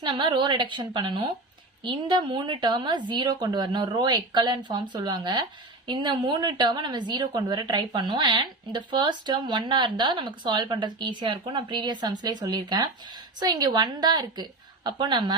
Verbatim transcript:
நம்ம row reduction பண்ணணும். இந்த மூணு டேர்மை ஜீரோ கொண்டு வரணும். ரோ எக்கலன் ஃபார்ம் சொல்லுவாங்க. இந்த மூணு டேர்மை நம்ம ஜீரோ கொண்டு வர ட்ரை பண்ணும். அண்ட் இந்த ஃபர்ஸ்ட் டேர்ம் ஒன்னா இருந்தா நமக்கு சால்வ் பண்றதுக்கு ஈஸியா இருக்கும். நான் ப்ரீவியஸ் சம்ஸ்லயே சொல்லியிருக்கேன். ஸோ இங்க ஒன் தான் இருக்கு. அப்போ நம்ம